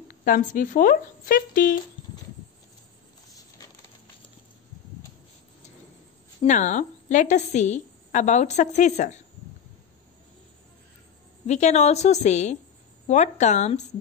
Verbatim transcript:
comes before fifty. Now, let us see about successor. We can also say what comes